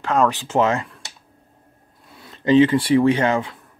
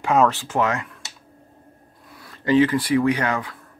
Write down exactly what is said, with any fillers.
power supply. And you can see we have